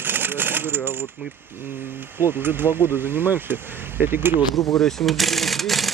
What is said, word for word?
Я тебе говорю, а вот мы плод уже два года занимаемся. Я тебе говорю, вот грубо говоря, если мы будем здесь,